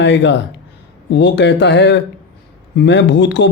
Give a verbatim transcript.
आएगा। वो कहता है मैं भूत को